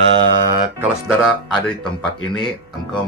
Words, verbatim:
Uh, kalau saudara ada di tempat ini, engkau